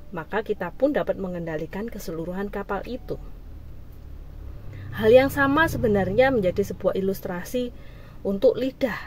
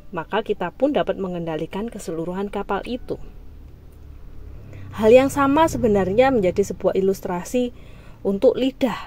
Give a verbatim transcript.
maka kita pun dapat mengendalikan keseluruhan kapal itu. Hal yang sama sebenarnya menjadi sebuah ilustrasi untuk lidah